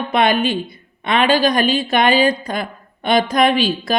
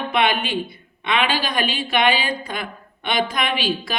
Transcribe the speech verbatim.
पाली आडघाली काय थावी